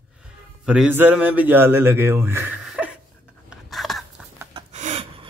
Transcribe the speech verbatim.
Freezer में भी जाले लगे हुए हैं।